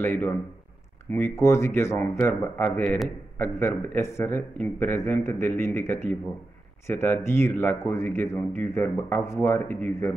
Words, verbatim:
lay doon muy conjugaison verbe avere ak verbe essere in presente dell'indicativo, c'est-à-dire la conjugaison du verbe avoir et du verbe